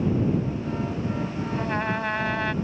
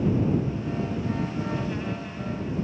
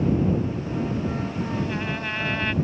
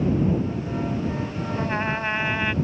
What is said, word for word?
(no speech)